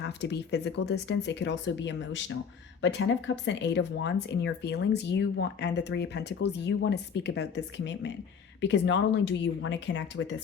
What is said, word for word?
have to be physical distance. It could also be emotional. But Ten of Cups and Eight of Wands in your feelings, you want, and the Three of Pentacles, you want to speak about this commitment, because not only do you want to connect with this